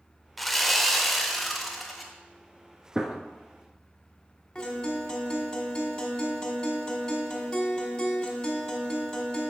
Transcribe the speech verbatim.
(no speech)